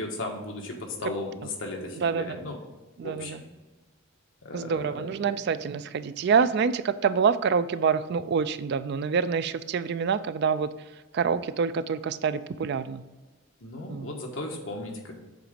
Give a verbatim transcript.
сам, будучи под столом, на столе такие Да-да-да. гонять. Ну, в общем, Да-да-да. Здорово, э, нужно обязательно сходить. Я, знаете, как-то была в караоке-барах, ну, очень давно. Наверное, еще в те времена, когда вот караоке только-только стали популярны. ну, Вот. вот зато и вспомните, как